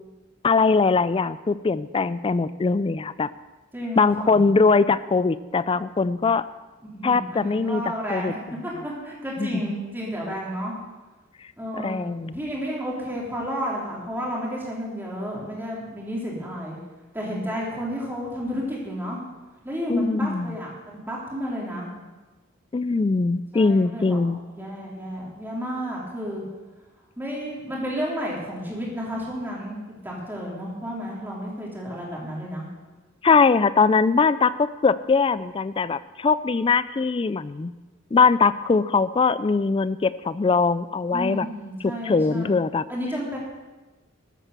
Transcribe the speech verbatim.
อะไรหลายๆอย่างคือเปลี่ยนแปลงไปหมดเลยอะแบบจริงบางคนรวยจากโควิดแต่บางคนก็แทบจะไม่มีจากก็แรง โควิด ก็จริงจริงแต่แรงเนาะเออแรงพี่เองก็ยังโอเคพอรอดอะค่ะเพราะว่าเราไม่ได้ใช้เงินเยอะไม่ได้มีหนี้สินอะไรแต่เห็นใจคนที่เขาทำธุรกิจอยู่เนาะแล้วอยู่อืมันปั๊บเลยอะมมันปั๊บขึ้นมาเลยนะอืมจใช่ริงจริงก็เลยบอกแย่แย่แย่มากคือไม่มันเป็นเรื่องใหม่ของชีวิตนะคะช่วงนั้นจักเจอเนาะว่าไหมเราไม่เคยเจออะไรแบบนั้นเลยนะใช่ค่ะตอนนั้นบ้านตั๊กก็เกือบแย่เหมือนกันแต่แบบโชคดีมากที่เหมือนบ้านตั๊กคือเขาก็มีเงินเก็บสำรองเอาไว้อืมแบบฉุใช่กเฉินใช่เผื่อแบบ อันนี้จำเป็น